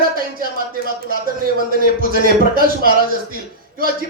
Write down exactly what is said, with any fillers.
त्यांच्या माध्यमातून आदरणीय वंदनीय पूजनीय प्रकाश महाराज असतील किंवा